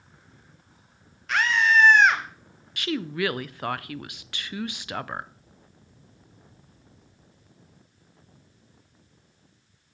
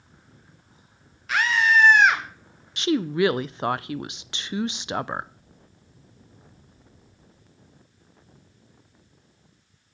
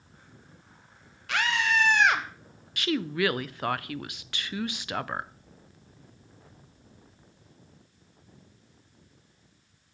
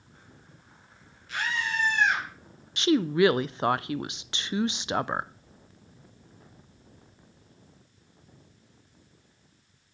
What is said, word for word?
She really thought he was too stubborn.